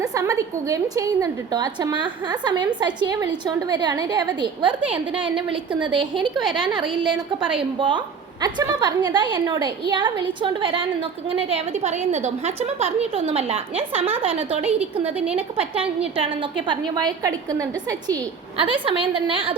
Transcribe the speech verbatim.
സമ്മതിക്കുകയും ചെയ്യുന്നുണ്ട് കേട്ടോ അച്ഛമ്മ. ആ സമയം സച്ചിയെ വിളിച്ചുകൊണ്ട് വരികയാണ് രേവതി. വെറുതെ എന്തിനാ എന്നെ വിളിക്കുന്നത്, എനിക്ക് വരാൻ അറിയില്ലേ എന്നൊക്കെ പറയുമ്പോൾ അച്ഛമ്മ പറഞ്ഞതാ എന്നോട് ഇയാളെ വിളിച്ചുകൊണ്ട് വരാനെന്നൊക്കെ ഇങ്ങനെ രേവതി പറയുന്നതും അച്ഛമ്മ പറഞ്ഞിട്ടൊന്നുമല്ല, ഞാൻ സമാധാനത്തോടെ ഇരിക്കുന്നത് നിനക്ക് പറ്റാഞ്ഞിട്ടാണെന്നൊക്കെ പറഞ്ഞ് വഴക്കടിക്കുന്നുണ്ട് സച്ചി. അതേസമയം തന്നെ അത്